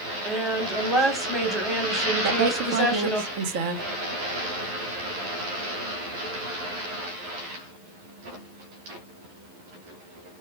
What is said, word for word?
And unless Major Anderson takes possession of instead.